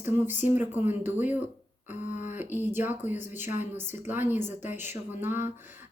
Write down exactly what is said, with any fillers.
Тому всім рекомендую і дякую, звичайно, Світлані за те, що вона